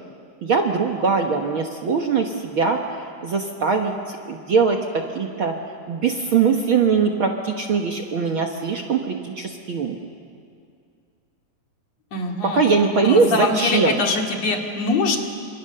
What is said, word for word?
Я другая, мне сложно себя заставить делать какие-то бессмысленные, непрактичные вещи. У меня слишком критический ум. Пока Мгм. я не И пойму, за вообще зачем. это же тебе нужно.